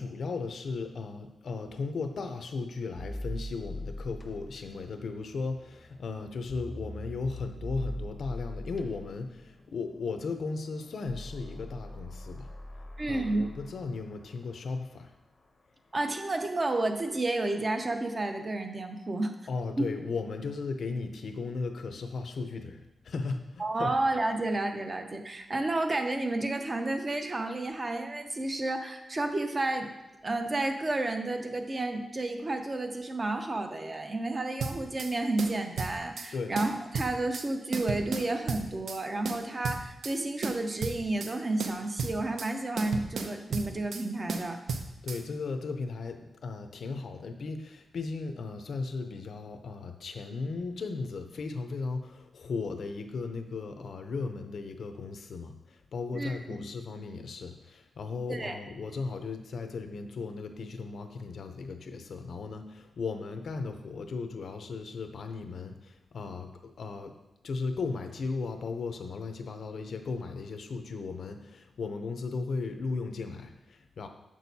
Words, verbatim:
主要的是呃呃通过大数据来分析我们的客户行为的。比如说呃就是我们有很多很多大量的，因为我们我我这个公司算是一个大公司吧。呃我嗯。不知道你有没有听过 Shopify。啊，听过听过，我自己也有一家 Shopify 的个人店铺。哦，对，我们就是给你提供那个可视化数据的人。哦，了解了解了解。哎，那我感觉你们这个团队非常厉害，因为其实 Shopify，呃，在个人的这个店这一块做的其实蛮好的耶，因为它的用户界面很简单，对。然后它的数据维度也很多，然后它对新手的指引也都很详细，我还蛮喜欢这个你们这个平台的。对，这个这个平台呃挺好的，毕毕竟呃算是比较呃前阵子非常非常火的一个那个呃热门的一个公司嘛，包括在股市方面也是。然后对。呃我正好就是在这里面做那个 digital marketing 这样子的一个角色，然后呢我们干的活就主要是是把你们呃呃就是购买记录啊，包括什么乱七八糟的一些购买的一些数据，我们我们公司都会录用进来。然